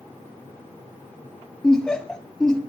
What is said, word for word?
(no speech)